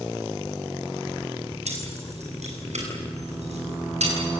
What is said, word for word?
(no speech)